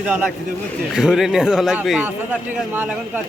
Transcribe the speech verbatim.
ঘুরে নিয়ে যাওয়া লাগবে। পাঁচ হাজার টাকার মাল এখন